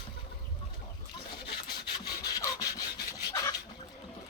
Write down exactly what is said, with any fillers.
(no speech)